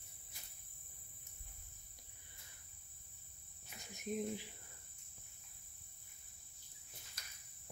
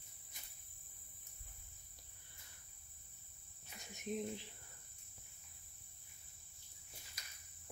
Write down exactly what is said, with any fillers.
This is huge.